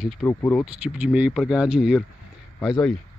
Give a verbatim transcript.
A gente procura outros tipos de meio para ganhar dinheiro. Mas aí,